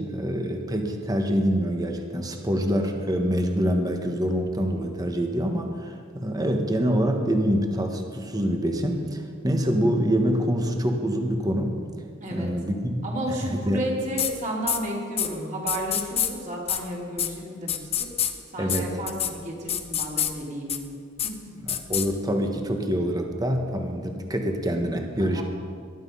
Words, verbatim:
pek tercih edilmiyor gerçekten. Sporcular mecburen belki zorunluluktan dolayı tercih ediyor ama evet, genel olarak dediğim gibi tatsız tuzsuz bir besin. Neyse, bu yemek konusu çok uzun bir konu. Evet. Ee, ama şu kuru eti senden bekliyorum. Haberleri çok zaten yarın görüşelim demiştik. Sen evet. yaparsın, getirirsin, ben de deneyeyim. Olur tabii ki, çok iyi olur hatta. Tamamdır. Dikkat et kendine. Görüşürüz.